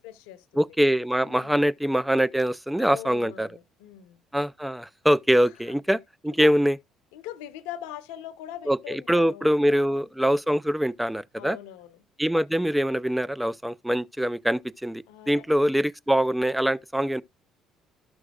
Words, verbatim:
Press చేస్తుంది. Okay. మ 'మహానటి మహానటి' అని వస్తుంది. ఆ సాంగ్ అంటారు. అవునవును. హ్మ్. ఆహా! ఓకే. ఓకే. ఇంకా ఇంకేమున్నాయి? ఇంకా వివిధ భాషల్లో కూడా వింటూ ఓకే. ఇప్పుడు ఉంటాను. ఇప్పుడు మీరు లవ్ సాంగ్స్ గూడా వింటా అన్నారు కదా! అవునవును. ఈ మధ్య మీరేమైనా విన్నారా లవ్ సాంగ్స్ మంచిగా మీకనిపిచ్చింది? ఆహ్, దీంట్లో లిరిక్స్ బాగున్నాయి అలాంటి సాంగ్ ఏం